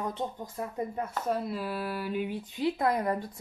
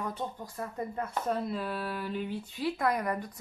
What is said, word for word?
Retour pour certaines personnes euh, le huit huit, hein, il y en a d'autres